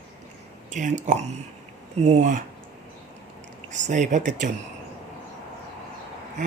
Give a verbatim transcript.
แกงอ่อมงัวใส่ผักกระจน